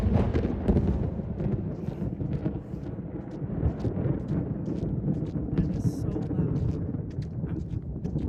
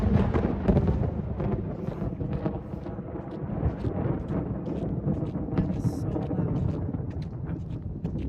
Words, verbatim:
That is so loud.